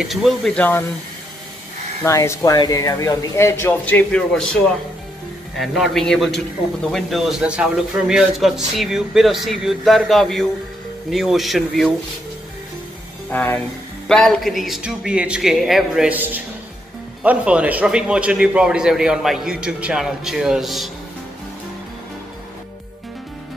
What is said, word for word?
It will be done. Nice quiet area. We're on the edge of Jaipur Versova and not being able to open the windows. Let's have a look from here. It's got sea view, bit of sea view, Dargah view, new ocean view, and balconies, two B H K, Everest, unfurnished. Rafiq Merchant, new properties every day on my YouTube channel. Cheers.